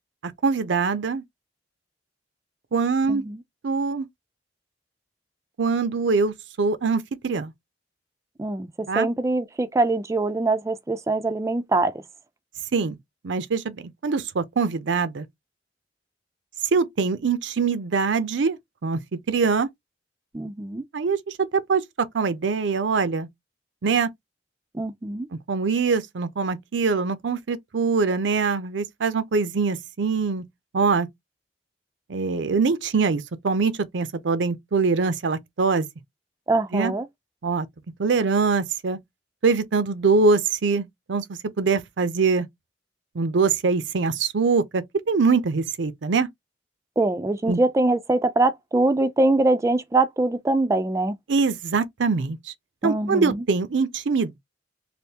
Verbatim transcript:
a convidada Uhum. quanto quando eu sou a anfitriã. Hum, você Tá? sempre fica ali de olho nas restrições alimentares. Sim, mas veja bem, quando eu sou a convidada se eu tenho intimidade com a anfitriã Uhum. aí a gente até pode trocar uma ideia, olha, né Uhum. não como isso, não como aquilo, não como fritura, né, às vezes faz uma coisinha assim, ó, eh, eu nem tinha isso, atualmente eu tenho essa tal da intolerância à lactose, né, Aham. ó, tô com intolerância, tô evitando doce, então se você puder fazer um doce aí sem açúcar, porque tem muita receita, né. Tem, hoje em En dia tem receita pra tudo e tem ingrediente pra tudo também, né. Exatamente. Então quando eu Uhum. tenho intimi